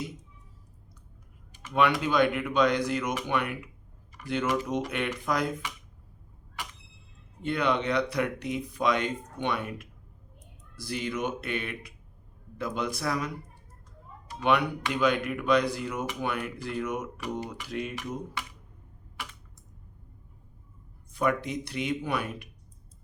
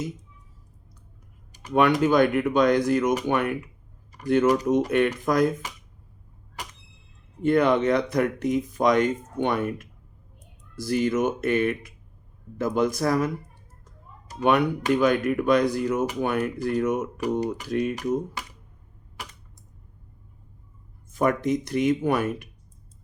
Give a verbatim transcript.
one divided by zero point zero two eight five, ये आ गया thirty five point zero eight double seven, one divided by zero point zero two three to, forty three point